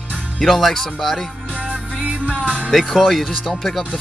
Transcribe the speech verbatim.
You don't like somebody, they call you, just don't pick up the